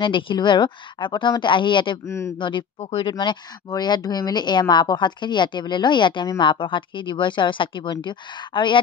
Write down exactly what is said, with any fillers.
দেখিলোঁ আৰু আৰু প্ৰথমতে আহি ইয়াতে নদী পুখুৰীটোত মানে ভৰি হাত ধুই মেলি এয়া মাহ প্ৰসাদ খেলি ইয়াতে বোলে লয় ইয়াতে আমি মাহ প্ৰসাদ খেলি দিব আহিছোঁ আৰু চাকি বন্তিও আৰু ইয়াত